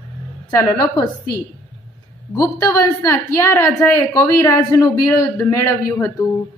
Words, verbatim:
ચાલો લખો સી. ગુપ્ત વંશના કયા રાજાએ કવિરાજનું બિરુદ મેળવ્યું હતું?